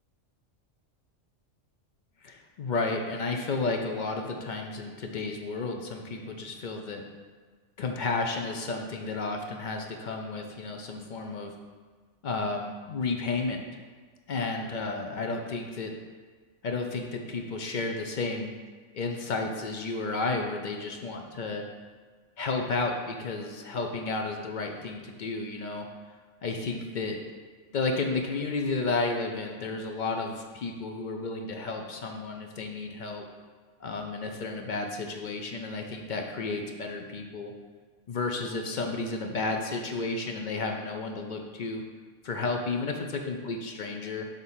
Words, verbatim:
Right, and I feel like a lot of the times in today's world, some people just feel that compassion is something that often has to come with, you know, some form of um, repayment. And uh, I don't think that I don't think that people share the same insights as you or I, where they just want to help out because helping out is the right thing to do. You know, I think that, that like in the community that I live in, there's a lot of people who are willing to help someone if they need help, um, and if they're in a bad situation, and I think that creates better people. Versus if somebody's in a bad situation and they have no one to look to for help, even if it's a complete stranger.